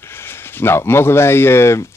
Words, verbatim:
Nou, mogen wij uh,